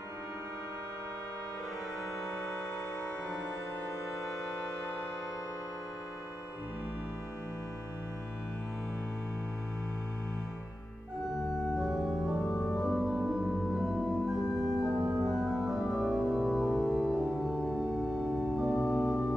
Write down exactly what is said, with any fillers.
(no speech)